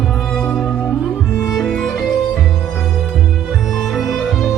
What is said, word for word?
(no speech)